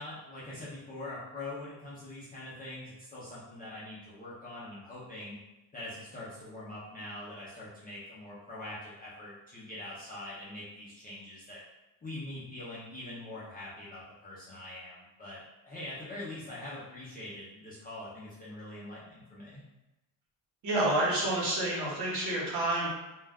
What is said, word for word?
Uh, like I said before, a pro when it comes to these kind of things. It's still something that I need to work on, and I'm hoping that as it starts to warm up now, that I start to make a more proactive effort to get outside and make these changes that leave me feeling even more happy about the person I am. But hey, at the very least, I have appreciated this call. I think it's been really enlightening for me. Yeah, well, I just want to say, you know, thanks for your time.